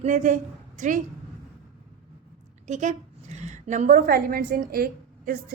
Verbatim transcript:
कितने थे, थ्री, ठीक है। Number of elements in A is